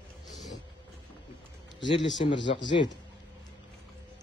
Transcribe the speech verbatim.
زيد لي سي مرزق زيد.